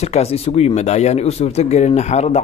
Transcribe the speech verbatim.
shirkaas isugu yimid ayaan u suurtagelin xaaladda